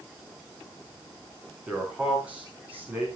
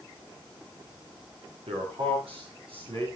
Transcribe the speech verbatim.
There are hawks, snakes,